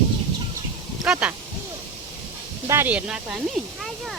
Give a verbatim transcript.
कता बारी हेर्नु आएको हामी